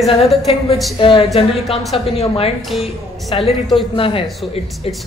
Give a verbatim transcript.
There's another thing which uh, generally comes up in your mind कि salary तो इतना है, so it's it's